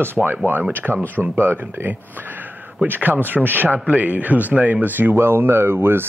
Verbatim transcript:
white wine, which comes from Burgundy, which comes from Chablis, whose name, as you well know, was